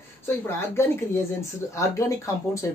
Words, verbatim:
so ఇప్పుడు organic reagents organic compounds